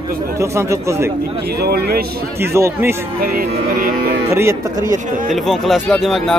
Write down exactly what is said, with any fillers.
to'qson to'qqizlik ikki yuz oltmish ikki yuz oltmish qirq yetti qirq yetti telefon qilasizlar demak.